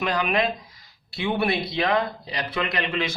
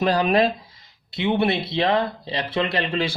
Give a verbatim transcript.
इसमें हमने क्यूब नहीं किया, एक्चुअल कैलकुलेशन